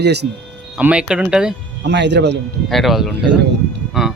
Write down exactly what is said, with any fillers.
చేసింది. అమ్మాయి ఎక్కడ ఉంటుంది? అమ్మాయి హైదరాబాద్లో ఉంటుంది. హైదరాబాద్లో ఉంటుంది.